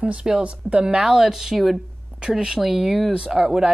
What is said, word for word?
Spiels, the mallets you would traditionally use are, would